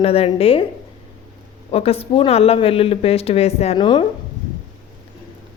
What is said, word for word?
ఉన్నదండి. ఒక స్పూన్ అల్లం వెల్లుల్లి పేస్ట్ వేసాను.